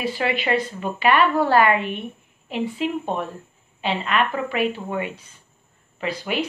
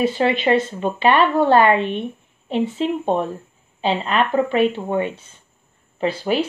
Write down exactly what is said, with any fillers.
researchers' vocabulary in simple and appropriate words, persuasive